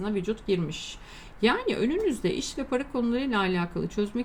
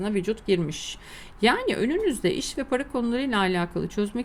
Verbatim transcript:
vücut girmiş. Yani önünüzde iş ve para konularıyla alakalı çözmek